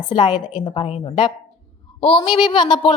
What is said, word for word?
മനസ്സിലായത് എന്ന് പറയുന്നുണ്ട്. ഓമി ബേബി വന്നപ്പോൾ